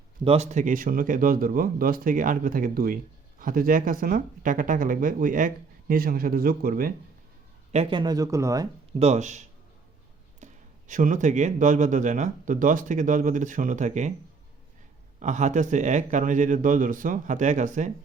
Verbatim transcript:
দশ থেকে শূন্যকে দশ ধরবো, দশ থেকে আট করে থাকে দুই, হাতে যে এক আছে না, টাকা টাকা লাগবে, ওই এক নিজের সংখ্যার সাথে যোগ করবে, এক আর নয় যোগ করলে হয় দশ। শূন্য থেকে দশ বাদ দেওয়া যায় না, তো দশ থেকে দশ বাদ দিলে শূন্য থাকে, হাতে আছে এক, কারণ এই যে দশ ধরছো, হাতে এক আছে,